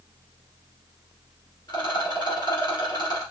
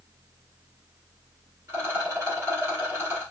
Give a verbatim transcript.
(no speech)